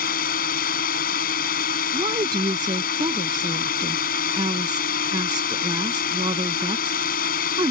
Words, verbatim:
"Why do you say feather so often?" Alice asked at last, rather vexed. "I'm